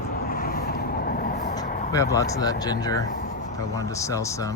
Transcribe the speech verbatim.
We have lots of that ginger. I wanted to sell some.